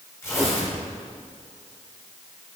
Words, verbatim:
(no speech)